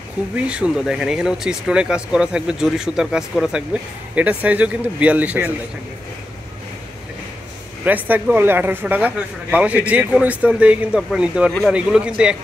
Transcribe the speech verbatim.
খুবই সুন্দর দেখেন, এখানে হচ্ছে স্টোনে কাজ করা থাকবে, জরি সুতার কাজ করা থাকবে। এটার সাইজও কিন্তু বিয়াল্লিশ আছে। প্রাইস থাকবে অনলি আঠারোশো টাকা। বাংলাদেশের যে কোনো স্থান থেকে কিন্তু আপনারা নিতে পারবেন। আর এগুলো কিন্তু